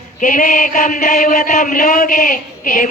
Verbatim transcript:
किमेकं दैवतं लोके